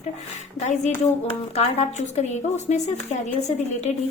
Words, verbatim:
guys ये जो card आप चूज करिएगा उसमें सिर्फ कैरियर से रिलेटेड ही